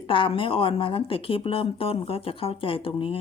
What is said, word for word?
ตามแม่ออนมาตั้งแต่คลิปเริ่มต้นก็จะเข้าใจตรงนี้